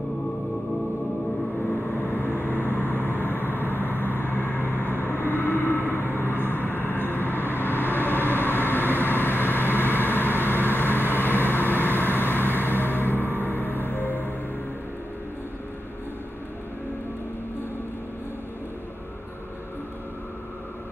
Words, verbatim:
(no speech)